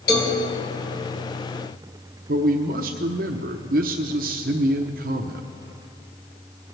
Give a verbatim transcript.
But we must remember this is a simian comment.